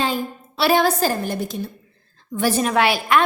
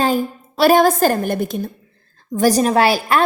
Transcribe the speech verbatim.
ഒരവസരം ലഭിക്കുന്നു. വചനവായൽ ആപ്പ്